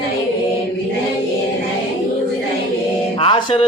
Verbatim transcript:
ஆசர